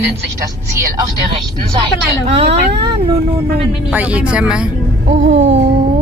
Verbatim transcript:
befindet sich das Ziel auf der rechten Seite อ๋อนู่นๆๆไปอีกใช่ไหมโอ้โห